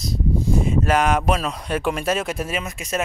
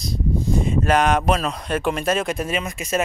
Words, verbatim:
La, bueno, el comentario que tendríamos que hacer